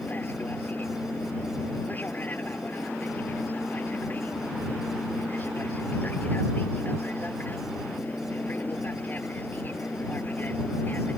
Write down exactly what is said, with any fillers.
(no speech)